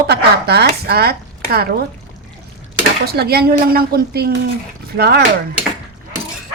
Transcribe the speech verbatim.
patatas at carrot. Tapos lagyan nyo lang ng kunting flour.